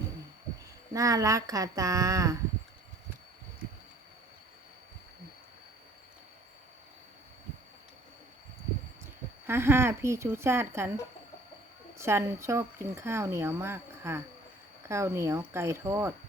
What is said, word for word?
น่ารักค่ะตาฮ่าฮ่าพี่ชูชาติขันฉันชอบกินข้าวเหนียวมากค่ะข้าวเหนียวไก่ทอด